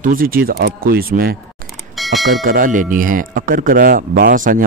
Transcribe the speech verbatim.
दूसरी चीज़ आपको इसमें अकरकरा लेनी है। अकरकरा बासानी